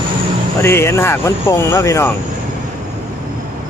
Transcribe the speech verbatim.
พอดีเห็นหากมันปงนะพี่น้อง